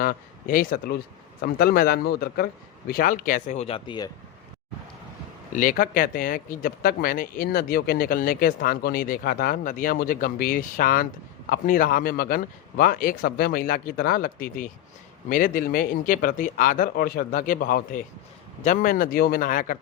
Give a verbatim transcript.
यही सतलुज समतल मैदान में उतरकर विशाल कैसे हो जाती है। लेखक कहते हैं कि जब तक मैंने इन नदियों के निकलने के स्थान को नहीं देखा था, नदियाँ मुझे गंभीर, शांत, अपनी राह में मगन व एक सभ्य महिला की तरह लगती थी। मेरे दिल में इनके प्रति आदर और श्रद्धा के भाव थे। जब मैं नदियों में नहाया करता